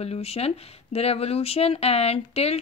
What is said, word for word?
revolution. The revolution and tilt